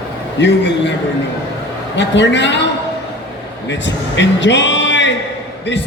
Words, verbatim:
You will never know. But for now, let's enjoy this